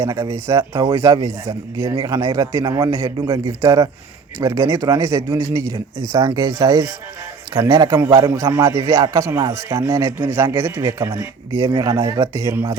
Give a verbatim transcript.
Kana qabeessa ta'uu isaa beeksisan geemii kana irratti namoonni hedduun kan giftaara erganii turanis hedduunis ni jiran. Isaan keessaayis kanneen akka Mubaarak Musammaatii fi akkasumas kanneen hedduun isaan keessatti beekaman geemii kana irratti hirmaatan.